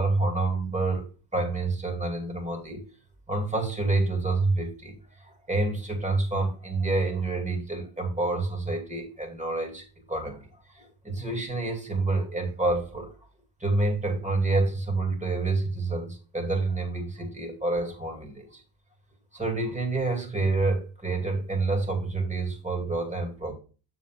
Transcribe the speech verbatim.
Honorable Prime Minister Narendra Modi on first July twenty fifteen aims to transform India into a digital empowered society and knowledge economy. Its vision is simple yet powerful to make technology accessible to every citizen, whether in a big city or a small village. So, Digital India has created, created endless opportunities for growth and progress.